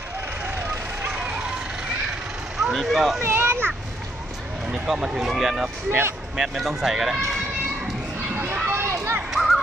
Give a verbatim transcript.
นี่ก็อันนี้ก็มาถึงโรงเรียนครับแมสแมสไม่ต้องใส่ก็ได้